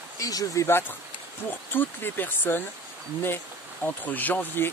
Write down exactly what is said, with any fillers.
et je vais battre pour toutes les personnes nées entre janvier